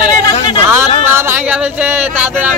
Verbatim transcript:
হাত পা ভাঙা ফেলছে তাদের